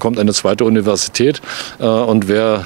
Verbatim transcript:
kommt eine zweite Universität. Und wer